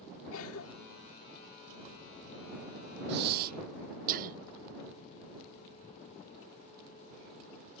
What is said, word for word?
(no speech)